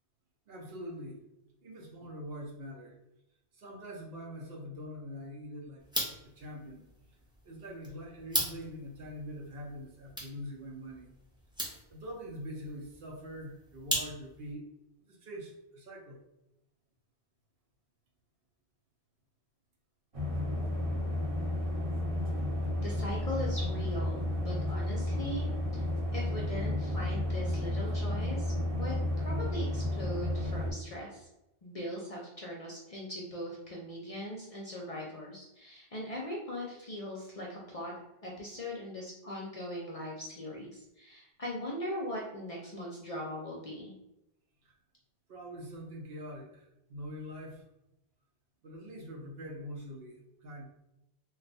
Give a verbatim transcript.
Absolutely. Even small rewards matter. Sometimes I buy myself a donut and I eat it like a champion. It's like recla- reclaiming a tiny bit of happiness after losing my money. Adulting is basically suffer, reward, repeat. It's a strange cycle. The cycle is real, but honestly, if we didn't find these little joys, we'd probably explode from stress. Bills have turned us into both comedians and survivors, and every month feels like a plot episode in this ongoing live series. I wonder what next month's drama will be. Probably something chaotic, knowing life, but at least we're prepared emotionally. Kind.